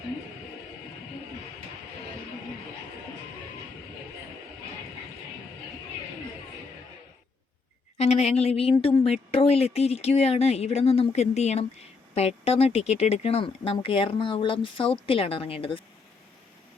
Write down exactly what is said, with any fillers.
അങ്ങനെ ഞങ്ങൾ വീണ്ടും മെട്രോയിൽ എത്തിയിരിക്കുകയാണ്. ഇവിടെ നിന്ന് നമുക്ക് എന്ത് ചെയ്യണം, പെട്ടെന്ന് ടിക്കറ്റ് എടുക്കണം. നമുക്ക് എറണാകുളം സൗത്തിലാണ് ഇറങ്ങേണ്ടത്.